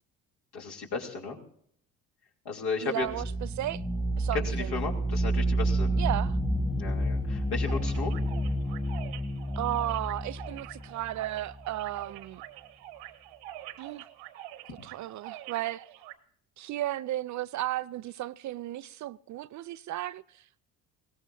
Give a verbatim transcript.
Das ist die beste, ne? Also, ich habe La jetzt Roche-Posay kennst du die Firma? Das ist natürlich die beste. Ja. Ja, ja. Welche nutzt du? Oh, ich benutze gerade, ähm, so teure, weil hier in den U S A sind die Sonnencreme nicht so gut, muss ich sagen.